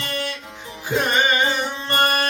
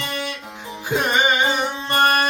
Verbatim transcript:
Kız